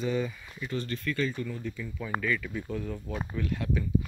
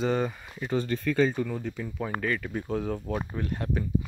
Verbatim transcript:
Uh, it was difficult to know the pinpoint date because of what will happen